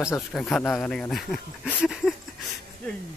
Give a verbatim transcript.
subscribe करना